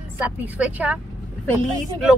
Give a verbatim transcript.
satisfecha, feliz. Lo